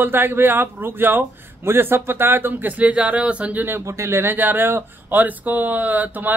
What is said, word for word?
बोलता है कि भाई आप रुक जाओ, मुझे सब पता है तुम किस लिए जा रहे हो, संजू ने बूटी लेने जा रहे हो और इसको तुम्हारे